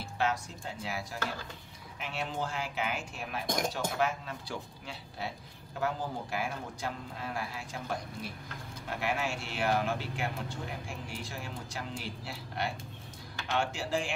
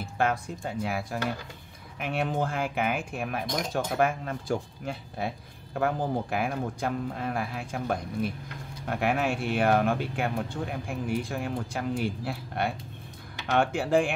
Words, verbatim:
bao ship tại nhà cho anh em. Anh em mua hai cái thì em lại bớt cho các bác năm mươi nhé. Đấy, các bác mua một cái là một trăm là hai trăm bảy mươi nghìn. Và cái này thì nó bị kèm một chút, em thanh lý cho anh em một trăm nghìn nhé. Đấy. À, tiện đây em